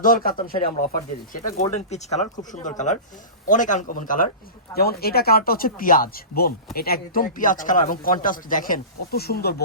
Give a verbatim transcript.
জল কাতান শাড়ি আমরা অফার দিয়ে দিচ্ছি। এটা গোল্ডেন পিচ কালার, খুব সুন্দর কালার, অনেক আনকমন কালার। যেমন এটা কালারটা হচ্ছে পেঁয়াজ বোন, এটা একদম পেঁয়াজ কালার এবং কন্ট্রাস্ট দেখেন কত সুন্দর।